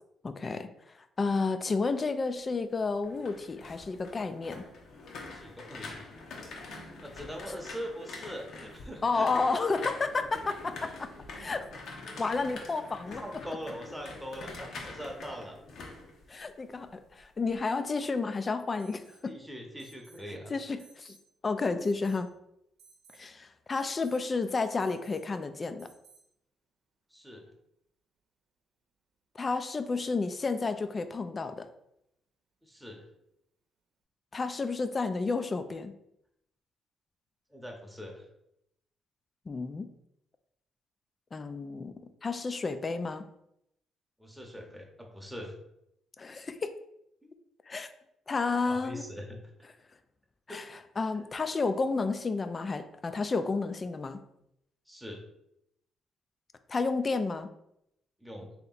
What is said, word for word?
OK，呃，请问这个是一个物体还是一个概念？一个物体。那只能问是不是？哦哦哦，完了，你破防了。上钩了，我上钩了，我上当了。你刚，你还要继续吗？还是要换一个？继续，继续可以啊。继续，OK，继续哈。它是不是在家里可以看得见的？是。它是不是你现在就可以碰到的？是。它是不是在你的右手边？现在不是。嗯嗯，它是水杯吗？不是水杯，呃，不是。不好意它，思。嗯，它是有功能性的吗？还呃，它是有功能性的吗？是。它用电吗？用。